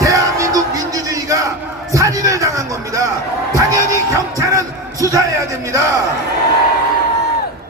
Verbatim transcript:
대한민국 민주주의가 살인을 당한 겁니다. 당연히 경찰은 수사해야 됩니다.